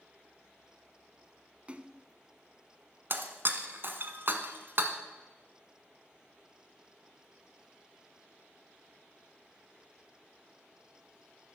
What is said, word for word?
(no speech)